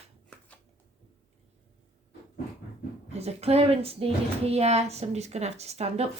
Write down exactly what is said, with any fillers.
There's a clearance needed here. Somebody's going to have to stand up